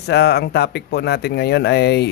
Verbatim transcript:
Uh, ang topic po natin ngayon ay